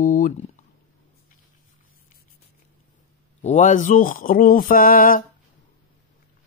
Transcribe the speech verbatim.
وزخرفا